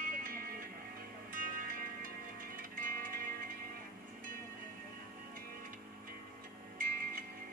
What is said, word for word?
(no speech)